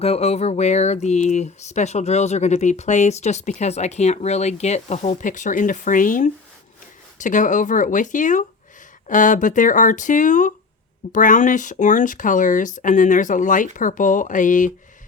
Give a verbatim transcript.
go over where the special drills are going to be placed, just because I can't really get the whole picture into frame to go over it with you. Uh, but there are two brownish orange colors, and then there's a light purple, a